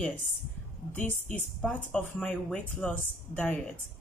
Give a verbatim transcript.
Yes, this is part of my weight loss diet.